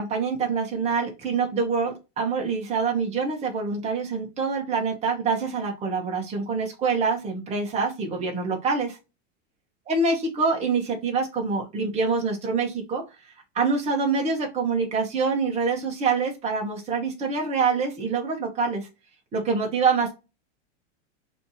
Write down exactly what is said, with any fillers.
campaña internacional Clean Up the World ha movilizado a millones de voluntarios en todo el planeta gracias a la colaboración con escuelas, empresas y gobiernos locales. En México, iniciativas como Limpiemos Nuestro México han usado medios de comunicación y redes sociales para mostrar historias reales y logros locales, lo que motiva más